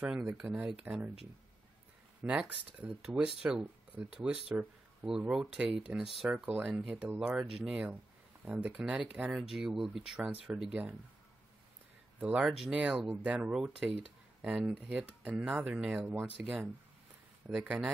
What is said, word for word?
transferring the kinetic energy. Next, the twister, the twister will rotate in a circle and hit a large nail, and the kinetic energy will be transferred again. The large nail will then rotate and hit another nail once again. The kinetic